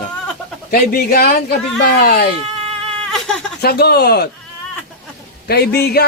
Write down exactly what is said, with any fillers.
Kaibigan, kapitbahay. Sagot. Kaibigan.